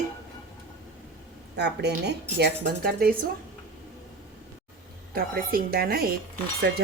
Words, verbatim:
તો આપણે એને ગેસ બંધ કરી દઈશું. તો આપણે સિંગદાણા એક મિક્સર